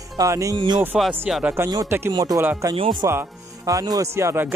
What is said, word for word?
uh, ni nyofa siata kanyo taki moto la kanyo fa uh, no siata